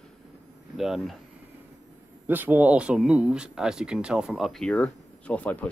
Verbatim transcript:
Then this wall also moves, as you can tell from up here. So if I push